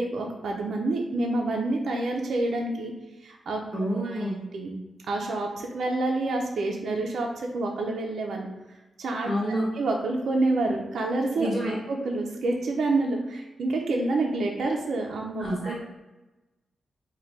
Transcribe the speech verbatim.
ఒక పది మంది మేమవన్నీ తయారు చేయడానికి ఆహ్, క్రూ ఓహ్! ఏంటి, ఆ షాప్స్‌కి వెళ్ళాలి, ఆ స్టేషనరీ షాప్స్‌కి ఒకళ్ళు వెళ్ళేవాళ్ళు. అవును. చార్ట్‌లన్నీ ఒకళ్ళు కొనేవారు. కలర్స్, నిజమే. నోట్‌బుక్‌లు, స్కెచ్ పెన్నులు, ఇంకా కిందన గ్లిటర్స్ అమ్మో! అసలు